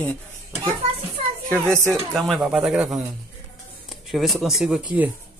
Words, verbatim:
Deixa eu ver se... Calma aí, papai tá gravando. Deixa eu ver se eu consigo aqui